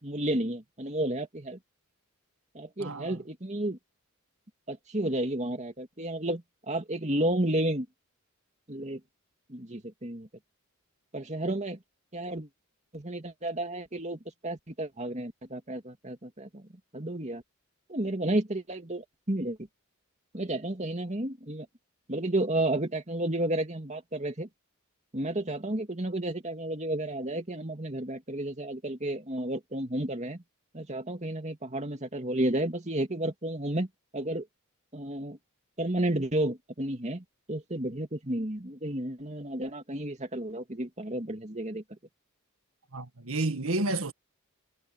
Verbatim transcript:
मूल्य नहीं है, अनमोल है आपकी हेल्थ। आपकी हेल्थ हाँ इतनी अच्छी हो जाएगी वहां रह करके, या मतलब आप एक लॉन्ग लिविंग लाइफ जी सकते हैं यहाँ पे। पर शहरों में क्या है, प्रदूषण इतना ज्यादा है कि लोग बस पैसे की तरफ भाग रहे हैं, पैसा पैसा पैसा पैसा। हद हो गया। तो मेरे को ना इस तरह की लाइफ दो अच्छी मिल जाती। मैं चाहता हूँ कहीं ना कहीं मैं- बल्कि जो अ, अभी टेक्नोलॉजी वगैरह की हम बात कर रहे थे, मैं तो चाहता हूँ कि कुछ ना कुछ ऐसी टेक्नोलॉजी वगैरह आ जाए कि हम अपने घर बैठ करके, जैसे आजकल के वर्क फ्रॉम होम कर रहे हैं, मैं चाहता हूँ कहीं ना कहीं पहाड़ों में सेटल हो लिया जाए। बस ये है कि वर्क फ्रॉम होम में अगर परमानेंट जॉब अपनी है तो उससे बढ़िया कुछ नहीं है। हम कहीं आना ना जाना, कहीं भी सेटल हो जाओ किसी भी पहाड़ में बढ़िया सी जगह देख करके। हाँ, यही यही मैं सोच